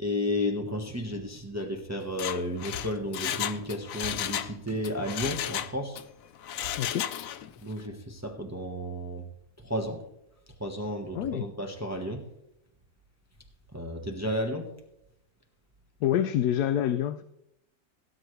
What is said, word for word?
Et donc ensuite, j'ai décidé d'aller faire euh, une école donc, de communication et publicité à Lyon, en France. Okay. Donc j'ai fait ça pendant trois ans. Trois ans, donc oui. trois ans de bachelor à Lyon. Euh, T'es déjà allé à Lyon? Oui, je suis déjà allé à Lyon.